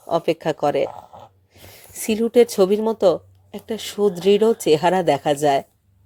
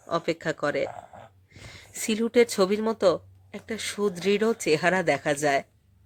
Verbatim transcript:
অপেক্ষা করে। সিলুটের ছবির মতো একটা সুদৃঢ় চেহারা দেখা যায়।